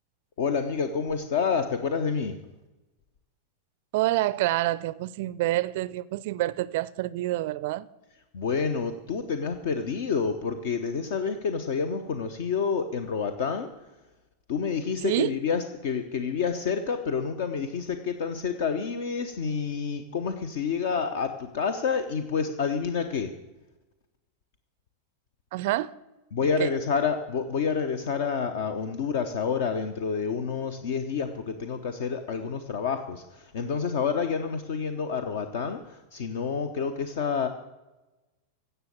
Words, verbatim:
Hola amiga, ¿cómo estás? ¿Te acuerdas de mí? Hola, Clara, tiempo sin verte, tiempo sin verte, te has perdido, ¿verdad? Bueno, tú te me has perdido porque desde esa vez que nos habíamos conocido en Roatán, tú me dijiste que ¿Sí? vivías, que, que vivías cerca, pero nunca me dijiste qué tan cerca vives ni cómo es que se llega a tu casa y pues adivina qué. Ajá. Voy ¿Y a qué? regresar a, vo- voy a regresar a, a Honduras ahora dentro de unos diez días porque tengo que hacer algunos trabajos. Entonces ahora ya no me estoy yendo a Roatán, sino creo que es a